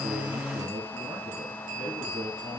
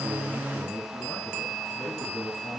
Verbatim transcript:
they went to work right with it. They would go on